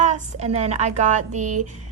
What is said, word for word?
class, and then I got the